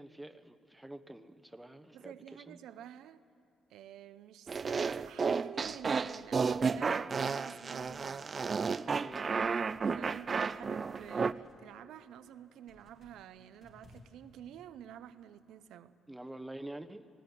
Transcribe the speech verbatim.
يعني في في حاجة ممكن شبهها بُص، في هي في حاجة application؟ شبهها آآ مش تلعبها إحنا أصلًا ممكن نلعبها يعني أنا أبعت لك link ليها ونلعبها إحنا الاتنين سوا. نلعبها online يعني؟